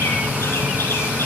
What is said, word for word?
(no speech)